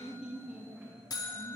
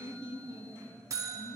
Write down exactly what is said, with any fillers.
(no speech)